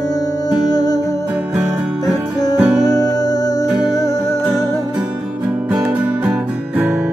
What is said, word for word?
(no speech)